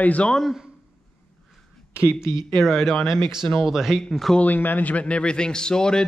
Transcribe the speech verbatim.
on, keep the aerodynamics and all the heat and cooling management and everything sorted.